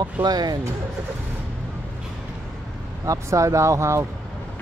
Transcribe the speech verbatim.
Auckland Upside Down House